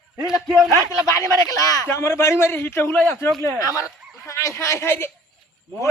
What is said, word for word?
এটা কেউ না বাড়ি মারে গেলা আমার বাড়ি মারি হিটে হুলাই আছে ওগলে আমার হাই হাই হাই রে